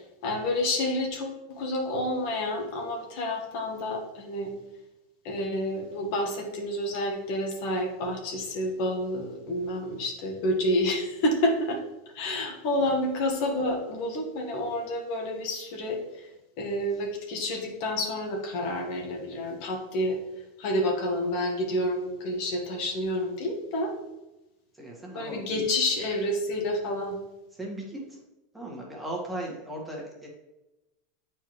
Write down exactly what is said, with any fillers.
Yani böyle şehre çok uzak olmayan ama bir taraftan da hani e, bu bahsettiğimiz özelliklere sahip bahçesi, bağı, bilmem işte böceği olan bir kasaba bulup hani orada böyle bir süre e, vakit geçirdikten sonra da karar verilebilir. Yani pat diye hadi bakalım ben gidiyorum klişeye taşınıyorum değil de Sen böyle bir al, geçiş evresiyle falan. sen bir git. Tamam mı? Bir altı ay orada